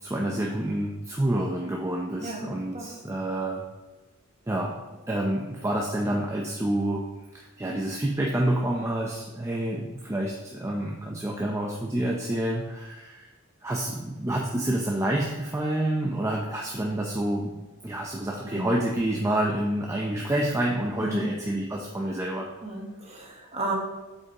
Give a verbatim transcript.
zu einer sehr guten Zuhörerin geworden bist. Ja, Und doch. äh, ja, ähm, war das denn dann, als du ja dieses Feedback dann bekommen hast, hey, vielleicht ähm, kannst du ja auch gerne mal was von dir erzählen. Hast, hat, ist dir das dann leicht gefallen oder hast du dann das so, ja, hast du gesagt, okay, heute gehe ich mal in ein Gespräch rein und heute Mhm. erzähle ich was von mir selber? Mhm. Ähm,